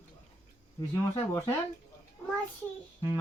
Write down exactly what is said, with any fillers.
ঋষি মশাই বসেন?